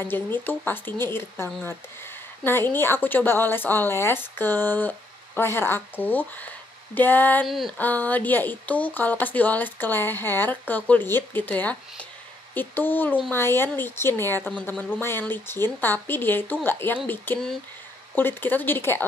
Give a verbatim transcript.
panjang ini tuh pastinya irit banget. Nah ini aku coba oles-oles ke leher aku. Dan uh, dia itu kalau pas dioles ke leher, ke kulit gitu ya, itu lumayan licin ya teman-teman, lumayan licin. Tapi dia itu gak yang bikin kulit kita tuh jadi kayak